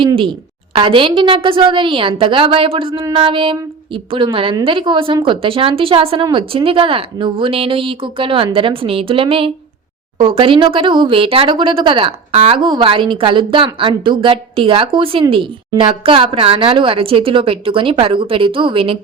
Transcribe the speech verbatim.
పిండి. అదేంటి నక్క సోదరి, అంతగా భయపడుతున్నావేం? ఇప్పుడు మనందరి కోసం కొత్త శాంతి శాసనం వచ్చింది కదా. నువ్వు నేను ఈ కుక్కలు అందరం స్నేహితులమే, ఒకరినొకరు వేటాడకూడదు కదా. ఆగు, వారిని కలుద్దాం అంటూ గట్టిగా కూసింది. నక్క ప్రాణాలు అరచేతిలో పెట్టుకుని పరుగు పెడుతూ వెనక్కి